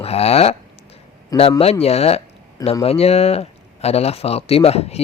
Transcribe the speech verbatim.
namanya namanya adalah Fatimah.